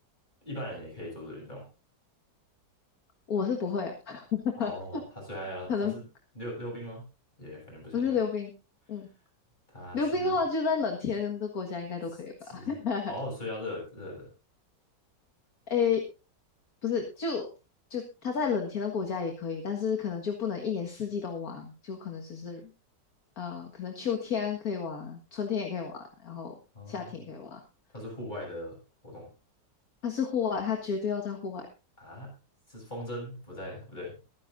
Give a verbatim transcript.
一般人也可以做这个运动。我是不会，哦，他虽然要可能他是溜溜冰吗？也感觉不不是行。溜冰，嗯，他溜冰的话是就在冷天的国家应该都可以吧？是哦，所以要热热的。诶，不是，就就它在冷天的国家也可以，但是可能就不能一年四季都玩，就可能只是呃，可能秋天可以玩，春天也可以玩，然后夏哦，天也可以玩。它是户外的活动它是户外，它绝对要在户外。啊，是风筝不在不对。